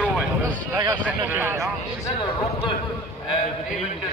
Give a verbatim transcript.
Hij gaat er nog naar. Ja, snelle ronde.